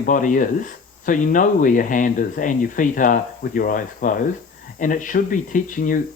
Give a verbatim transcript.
body is, so you know where your hand is and your feet are with your eyes closed, and it should be teaching you